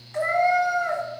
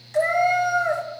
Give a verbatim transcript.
(no speech)